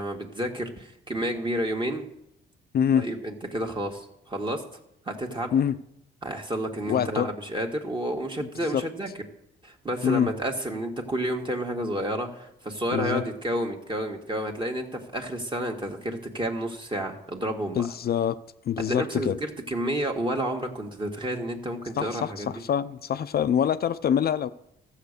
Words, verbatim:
لما بتذاكر كمية كبيرة يومين، مهم. طيب انت كده خلاص خلصت، هتتعب، مهم. هيحصل لك ان انت وقت. مش قادر و- ومش هتذا- مش بالظبط. هتذاكر. بس لما مهم. تقسم ان انت كل يوم تعمل حاجة صغيرة، فالصغير هيقعد بالظبط. يتكوم يتكوم يتكوم، هتلاقي ان انت في اخر السنة انت ذاكرت كام؟ نص ساعة، اضربهم بقى. بالظبط هتلاقي بالظبط نفسك كده. ذاكرت كمية ولا عمرك كنت تتخيل ان انت ممكن صح تقرا صح الحاجات صح دي. فعلا، صح فعلا، ولا تعرف تعملها لو